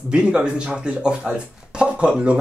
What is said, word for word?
weniger wissenschaftlich oft als Popcornlunge